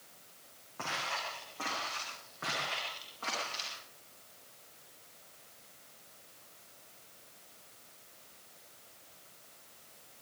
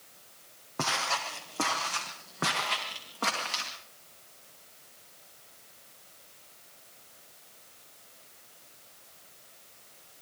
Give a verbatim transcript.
(no speech)